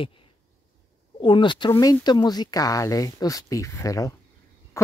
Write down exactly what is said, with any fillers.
uno strumento musicale, lo spiffero.